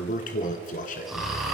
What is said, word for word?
Number twelve flushing.